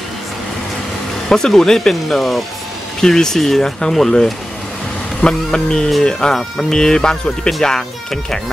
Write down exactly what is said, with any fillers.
วัสดุนี่เป็นเอ่อ พี วี ซี นะทั้งหมดเลยมันมันมีอ่ามันมีบางส่วนที่เป็นยางแข็งๆนะ